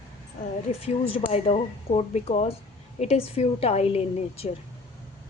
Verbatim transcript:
uh, refused by the court because it is futile in nature.